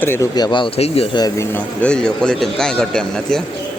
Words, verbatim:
ત્રીસ રૂપિયા ભાવ થઈ ગયો સોયાબીનનો. જોઈ લો, ક્વોલિટી કાંઈ ઘટે એમ નથી.